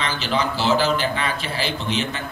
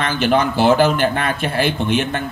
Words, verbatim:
mang cho non có đâu nè na che ấy bằng yên năng